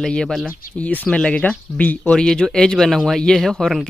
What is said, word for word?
ये वाला, इसमें लगेगा बी, और ये जो एज बना हुआ ये है हॉर्न के